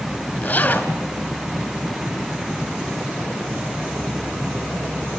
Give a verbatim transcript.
(no speech)